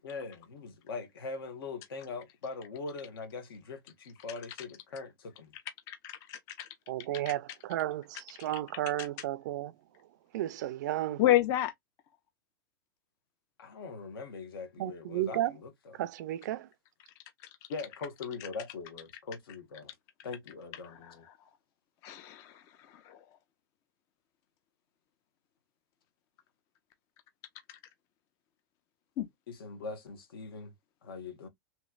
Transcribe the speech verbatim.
Yeah, he was like having a little thing out by the water, and I guess he drifted too far. They said the current took him. Oh, they have currents, strong currents out there. He was so young. Where is that? I don't remember exactly Costa where it was. Rica? I can look though. Costa Rica? Yeah, Costa Rica. That's where it was. Costa Rica. Thank you, uh, Darlene. Peace and blessings, Stephen. How you doing?